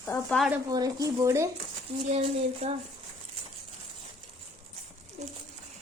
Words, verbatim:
பாட போகிற கீபோர்டு இங்கே இருக்கா.